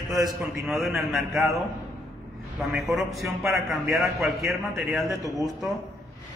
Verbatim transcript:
Descontinuado en el mercado, la mejor opción para cambiar a cualquier material de tu gusto